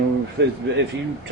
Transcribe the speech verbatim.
If you